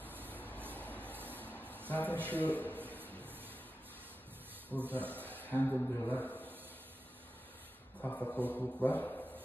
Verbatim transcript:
Zaten şu burada handle diyorlar. Tahta korkuluk var.